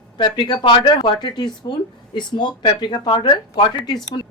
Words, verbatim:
paprika powder quarter teaspoon, smoked paprika powder quarter teaspoon,